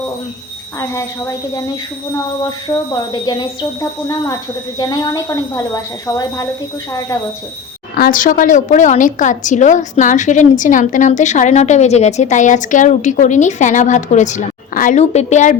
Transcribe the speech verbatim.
আর হ্যাঁ, সবাইকে জানাই শুভ নববর্ষ, বড়দের জানাই শ্রদ্ধা প্রণাম, আর ছোটদের জানাই অনেক অনেক ভালোবাসা। সবাই ভালো থেকো সারাটা বছর। আজ সকালে ওপরে অনেক কাজ ছিল, স্নান সেরে নিচে নামতে নামতে সাড়ে নটা বেজে গেছে, তাই আজকে আর রুটি করিনি, ফেনা ভাত করেছিলাম। আলু, পেঁপে আর